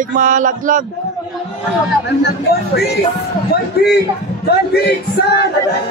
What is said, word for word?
Malaglag.